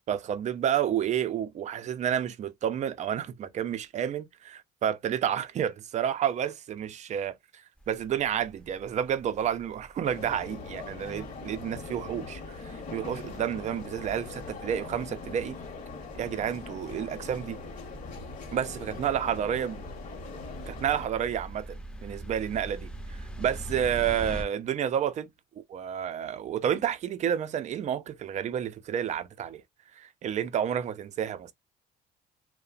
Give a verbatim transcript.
فاتخضيت بقى وايه و- وحسيت ان انا مش مطمن او انا في مكان مش امن. فابتديت اعيط الصراحه، بس مش بس الدنيا عدت يعني. بس ده بجد والله العظيم اللي بقول لك ده حقيقي يعني. انا لقيت لقيت الناس فيه وحوش، في وحوش قدامنا فاهم، بالذات العيال في سته ابتدائي وخمسه ابتدائي. إيه يا جدعان انتوا ايه الاجسام دي؟ بس فكانت نقله حضاريه، كانت نقله حضاريه عامه بالنسبه لي النقله دي. بس آه، الدنيا ظبطت و... وطب انت احكي لي كده مثلا ايه المواقف الغريبه اللي في ابتدائي اللي عدت عليها، اللي انت عمرك ما تنساها مثلا.